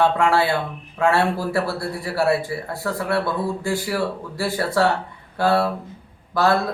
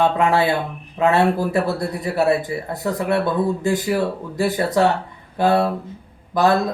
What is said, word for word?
प्राणायाम प्राणायाम कोणत्या पद्धतीचे करायचे, असं सगळं बहुउद्देशीय उद्देश याचा का बाल